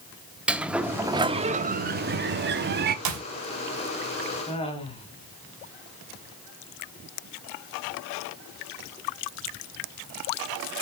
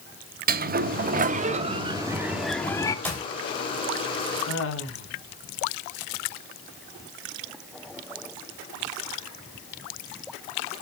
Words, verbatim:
(no speech)